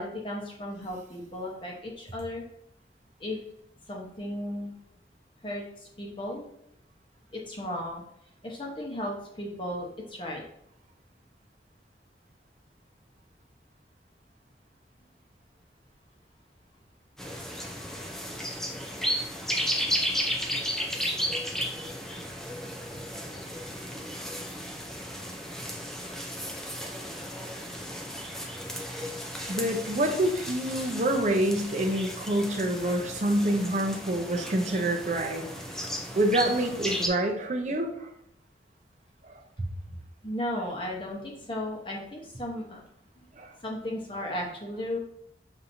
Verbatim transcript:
It comes from how people affect each other. If something hurts people, it's wrong. If something helps people, it's right. But what if you were raised in a culture where something harmful was considered right? Would that make it right for you? No, I don't think so. I think some some things are actually